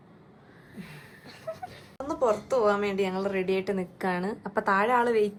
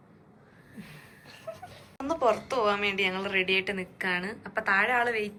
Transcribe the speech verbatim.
ഒന്ന് പുറത്തു പോകാൻ വേണ്ടി ഞങ്ങൾ റെഡി ആയിട്ട് നിൽക്കുകയാണ്. അപ്പം താഴെ ആൾ വെയിറ്റ്